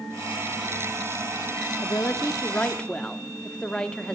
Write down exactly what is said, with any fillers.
Ability to write well. If the writer has